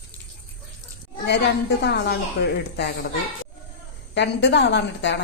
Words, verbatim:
ഞാൻ രണ്ട് താളാണ് ഇപ്പോൾ എടുത്തേക്കണത്. രണ്ട് താളാണ് എടുത്തേക്കണത്.